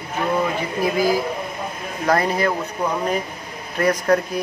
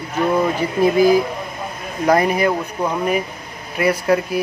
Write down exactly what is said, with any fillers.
जो जितनी भी लाइन है उसको हमने ट्रेस करके